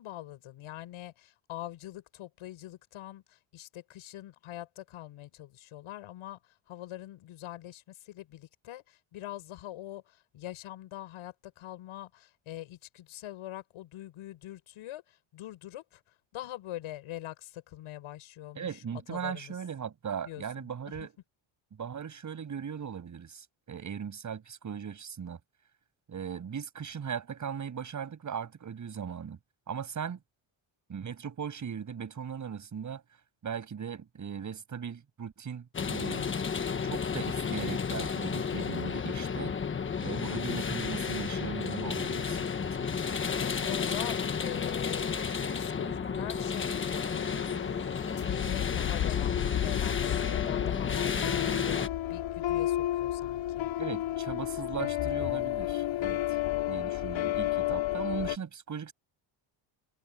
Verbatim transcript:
bağladın. Yani avcılık, toplayıcılıktan işte kışın hayatta kalmaya çalışıyorlar ama havaların güzelleşmesiyle birlikte biraz daha o yaşamda hayatta kalma e, içgüdüsel olarak o duyguyu, dürtüyü durdurup daha böyle relax takılmaya Evet, başlıyormuş muhtemelen şöyle atalarımız hatta diyorsun. yani baharı baharı şöyle görüyor da olabiliriz e, evrimsel psikoloji açısından. E, biz kışın hayatta kalmayı başardık ve artık ödül zamanı. Ama sen metropol şehirde betonların arasında belki de e, ve stabil rutin çok da isteyerek belki de işte e, o ödül mekanizması geliştirmiş gibi olabiliriz. Orada eee, psikolojikler şey diyorsun, rutinleri daha relax, relax ya da daha merkezde bir güdüye sokuyor sanki. Evet, çabasızlaştırıyor olabilir. Evet, diye düşünüyorum ilk etapta. Ama onun dışında psikolojik